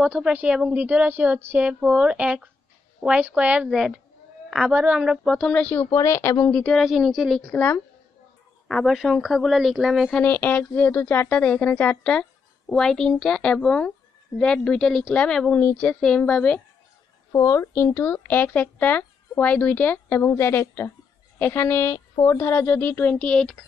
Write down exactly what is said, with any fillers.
প্রথম রাশি এবং দ্বিতীয় রাশি হচ্ছে four x Y square Z. আবারও আমরা প্রথম রাশি উপরে এবং দ্বিতীয় রাশি নিচে লিখলাম, আবার সংখ্যাগুলো লিখলাম। এখানে এক্স যেহেতু চারটা তাই এখানে চারটা, ওয়াই তিনটা এবং জেড দুইটা লিখলাম এবং নিচে সেমভাবে ফোর ইন্টু এক্স একটা, ওয়াই দুইটা এবং জেড একটা। এখানে ফোর দ্বারা যদি টোয়েন্টি এইট